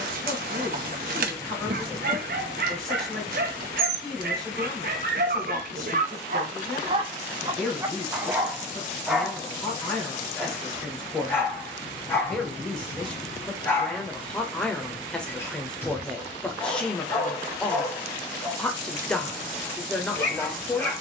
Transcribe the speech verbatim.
Very least, put the brand of a hot iron on the test the streams pour out. At the very least, they should put the brand of a hot iron on the test the streams forehead. But shame upon us all. Ought to die. Is there not law for it?